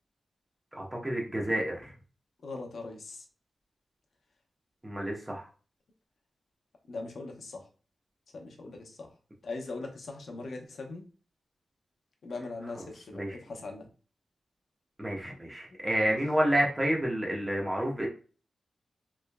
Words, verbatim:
اعتقد الجزائر. غلط يا ريس. امال ايه الصح؟ لا مش هقول لك الصح. لا مش هقول لك الصح، انت عايز اقول لك الصح عشان المره الجايه تكسبني؟ يبقى اعمل عنها سيرش خلاص بقى، ماشي. ابحث عنها. ماشي ماشي. آه مين هو اللاعب طيب ال- اللي معروف ب...